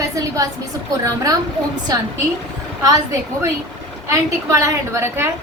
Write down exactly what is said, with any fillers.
Fashion लिबास में सबको राम राम, ओम शांति। आज देखो भाई एंटिक वाला हैंड वर्क है,